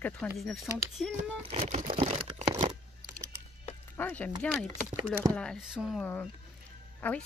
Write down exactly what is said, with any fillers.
quatre-vingt-dix-neuf centimes. Ah, j'aime bien les petites couleurs là, elles sont... Euh... Ah oui,